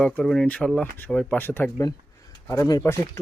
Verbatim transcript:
দোয়া করবেন ইনশাল্লাহ, সবাই পাশে থাকবেন। আর আমি এর পাশে একটু